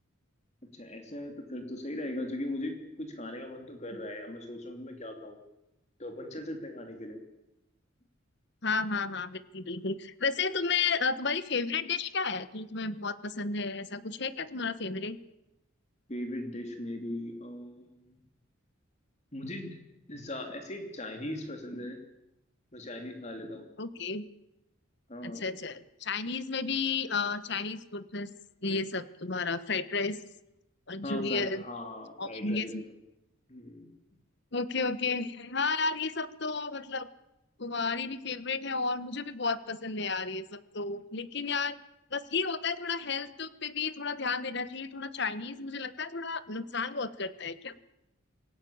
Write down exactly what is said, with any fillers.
अच्छा ऐसा है तो फिर तो सही रहेगा, क्योंकि मुझे कुछ खाने का मन तो कर रहा है। अब मैं सोच रहा हूँ कि मैं क्या खाऊं। तो अपन चल सकते हैं खाने के लिए। हाँ हाँ हाँ, बिल्कुल बिल्कुल। वैसे तुम्हें अ, तुम्हारी फेवरेट डिश क्या है जो तुम्हें बहुत पसंद है? ऐसा कुछ है क्या तुम्हारा फेवरेट? फेवरेट डिश मेरी अम, मुझे जा- ऐसे चाइनीज पसंद है। मैं चाइनीज खा लेता हूँ। ओके। हाँ। अच्छा अच्छा। चाइनीज में भी चाइनीज फूडनेस, ये सब तुम्हारा फ्राइड राइस, हाँ फ्राइड, मंचूरियन, हाँ फ्राइड चाउमीन, ये राइस। सब? Okay okay. हाँ यार, ये सब तो मतलब तुम्हारी भी फेवरेट है और मुझे भी बहुत पसंद है यार ये सब तो। लेकिन यार, बस ये होता है थोड़ा हेल्थ पे भी थोड़ा ध्यान देना चाहिए। थोड़ा चाइनीज मुझे लगता है थोड़ा नुकसान बहुत करता है क्या?